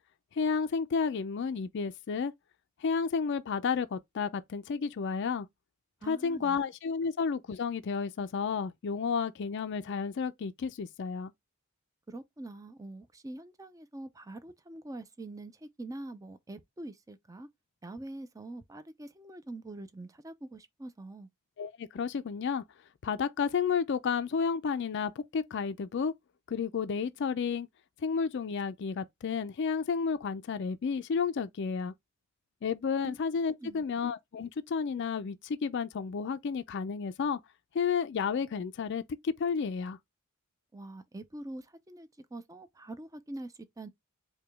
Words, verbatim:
해양 생태학 입문 이비에스, 해양생물 바다를 걷다 같은 책이 좋아요. 아, 사진과 쉬운 해설로 구성이 되어 있어서 용어와 개념을 자연스럽게 익힐 수 있어요. 그렇구나. 어 혹시 현장에서 바로 참고할 수 있는 책이나 뭐 앱도 있을까? 야외에서 빠르게 생물 정보를 좀 찾아보고 싶어서. 네, 그러시군요. 바닷가 생물도감 소형판이나 포켓 가이드북, 그리고 네이처링, 생물종 이야기 같은 해양 생물 관찰 앱이 실용적이에요. 앱은 사진을 음. 찍으면 종 추천이나 위치 기반 정보 확인이 가능해서 해외 야외 관찰에 특히 편리해요. 와, 앱으로 사진을 찍어서 바로 확인할 수 있다는